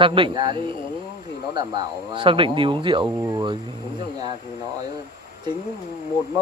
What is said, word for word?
Xác định nhà đi uống thì nó đảm bảo. Xác định nó, đi uống rượu. Uống rượu nhà thì nó chính một mâm.